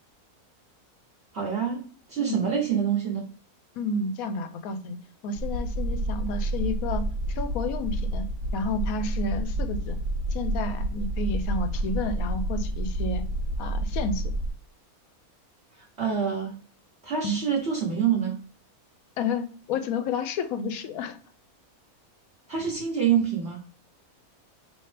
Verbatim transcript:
好呀，是什么嗯类型的东西呢？嗯，这样吧，我告诉你，我现在心里想的是一个生活用品，然后它是四个字。现在你可以向我提问，然后获取一些啊、线索。呃，它嗯，是做什么用的呢？呃，我只能回答是或不是。它是清洁用品吗？